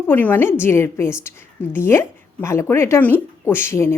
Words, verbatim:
পরিমাণে জিরের পেস্ট দিয়ে ভালো করে এটা আমি কষিয়ে নেব।